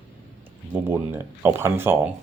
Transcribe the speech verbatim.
บูบุญเนี่ยเอาพันสอง